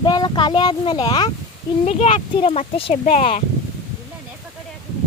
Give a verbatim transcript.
ಶೆಬ್ಬೆ ಎಲ್ಲ ಖಾಲಿ ಆದ್ಮೇಲೆ ಇಲ್ಲಿಗೆ ಹಾಕ್ತೀರಾ ಮತ್ತೆ ಶೆಬ್ಬೆ?